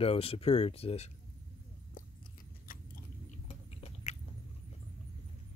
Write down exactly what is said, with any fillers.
dough is superior to this.